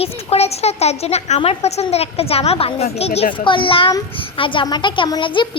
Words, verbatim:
Gift করেছিল, তার জন্য আমার পছন্দের একটা জামা বান্ধবীকে গিফট করলাম। আর জামাটা কেমন লাগছে